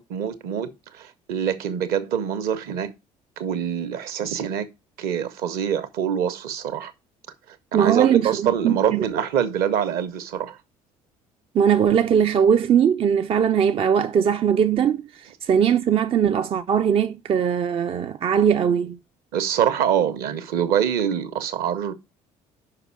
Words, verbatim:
موت موت. لكن بجد المنظر هناك والإحساس هناك فظيع فوق الوصف الصراحة. أنا ما عايز هو أقول اللي لك أصلا مخوفني الإمارات كده. من أحلى البلاد على قلبي الصراحة. ما انا بقول لك اللي خوفني ان فعلا هيبقى وقت زحمة جدا. ثانيا سمعت ان الاسعار هناك آه، عالية قوي. الصراحة اه يعني في دبي الأسعار